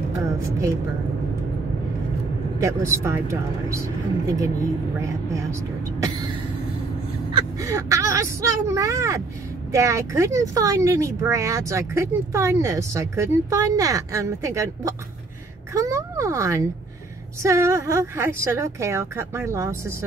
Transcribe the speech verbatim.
of paper that was five dollars. I'm thinking, you rat bastard. I was so mad that I couldn't find any brads. I couldn't find this. I couldn't find that. And I'm thinking, well, come on. So I said, okay, I'll cut my losses.